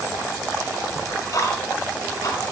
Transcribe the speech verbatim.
(no speech)